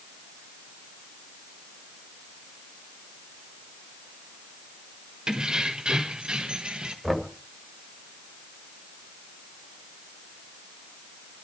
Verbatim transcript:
(no speech)